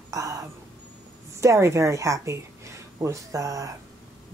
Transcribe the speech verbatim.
Um, very, very happy with uh,